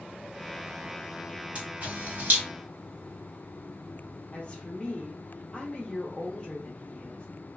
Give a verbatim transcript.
As for me, I'm a year older than he is,